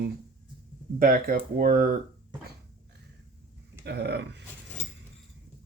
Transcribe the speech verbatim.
backup work. Um,